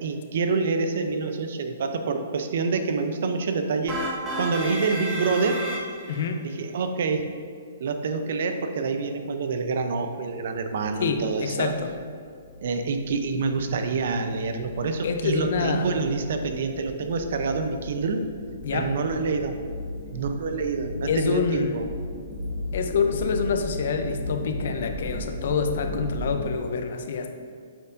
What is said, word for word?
Y quiero leer ese de mil novecientos ochenta y cuatro por cuestión de que me gusta mucho el detalle. Cuando leí del Big Brother, uh-huh. dije, ok, lo tengo que leer porque de ahí viene pues, lo del gran hombre, el gran hermano sí, y todo eso. Exacto. Eh, y, que, y me gustaría leerlo por eso. Este y lo una... tengo en la lista pendiente, lo tengo descargado en mi Kindle, ¿ya? Pero no lo he leído. No lo he leído, no he tenido tiempo. Es, solo es una sociedad distópica en la que, o sea, todo está controlado por el gobierno, así hasta